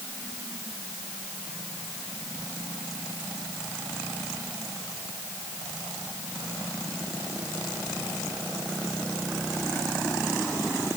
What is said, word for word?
(no speech)